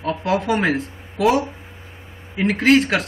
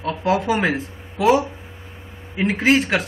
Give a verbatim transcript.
और परफॉर्मेंस को इंक्रीज कर